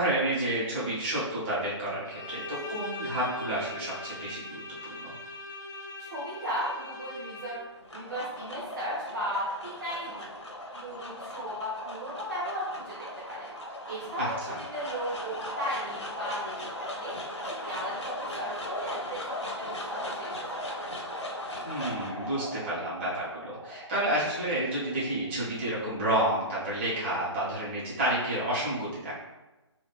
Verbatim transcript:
ধরেন এই যে ছবির সত্যতা বের করার ক্ষেত্রে তো কোন ধাপগুলো আসলে সবচেয়ে বেশি গুরুত্বপূর্ণ? ছবিটা Google reserve reverse image search বা টিআই মূল উৎস বা পুরোনো ব্যবহার খুঁজে দেখতে পারেন। এছাড়াও আচ্ছা। ছবিতে লোগো, তারিখ বা লেখা থাকলে সেটি আলাদাভাবে সার্চ করে আপনি সহজে বুঝতে পারবেন। হুম, বুঝতে পারলাম ব্যাপারগুলো। তাহলে আসলে যদি দেখি ছবিতে এরকম রং, তারপর লেখা বা ধরেন এই যে তারিখের অসঙ্গতি থাকে